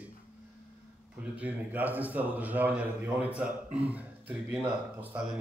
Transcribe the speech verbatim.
poljoprivrednih gazdinstava, održavanja radionica, tribina, postavljanje